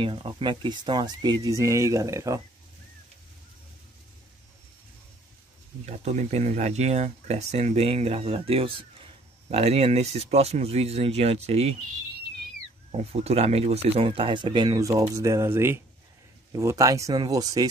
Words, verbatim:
Ó como é que estão as perdizinhas aí, galera, ó. Já toda empenujadinha, crescendo bem, graças a Deus. Galerinha, nesses próximos vídeos em diante aí, bom, futuramente vocês vão estar recebendo os ovos delas aí. Eu vou estar ensinando vocês